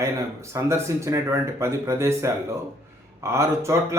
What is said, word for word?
ఆయన సందర్శించినటువంటి పది ప్రదేశాల్లో ఆరు చోట్ల